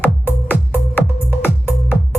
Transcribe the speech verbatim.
(no speech)